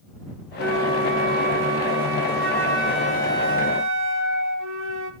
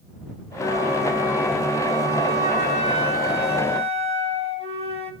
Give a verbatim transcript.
(no speech)